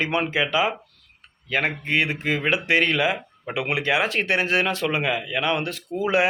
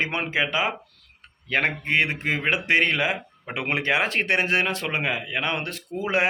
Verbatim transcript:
முடியுமான்னு கேட்டால் எனக்கு இதுக்கு விட தெரியல. பட் உங்களுக்கு யாராச்சும் தெரிஞ்சதுன்னா சொல்லுங்கள். ஏன்னா வந்து ஸ்கூலை